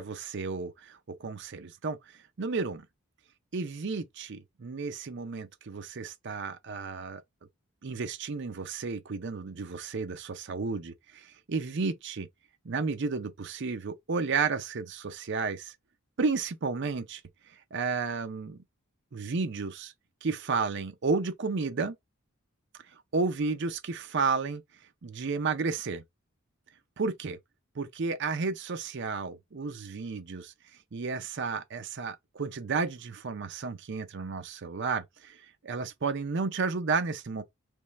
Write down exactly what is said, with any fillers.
você o o conselhos. Então, número um, evite nesse momento que você está, ah, investindo em você e cuidando de você e da sua saúde, evite, na medida do possível, olhar as redes sociais, principalmente, ah, vídeos que falem ou de comida, ou vídeos que falem de emagrecer. Por quê? Porque a rede social, os vídeos e essa essa quantidade de informação que entra no nosso celular, elas podem não te ajudar nesse momento